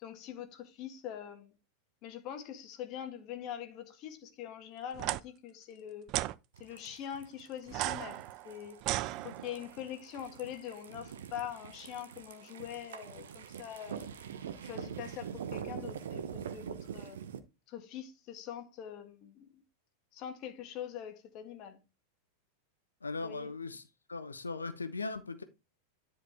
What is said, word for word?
Donc si votre fils... euh, Mais je pense que ce serait bien de venir avec votre fils parce qu'en général on dit que c'est le, c'est le chien qui choisit son maître. Il faut qu'il y ait une connexion entre les deux. On n'offre pas un chien comme un jouet, euh, comme ça, euh, on ne choisit pas ça pour quelqu'un d'autre. Il faut que votre, euh, votre fils se sente, euh, sente quelque chose avec cet animal. Vous Alors, voyez? euh, ça, ça aurait été bien, peut-être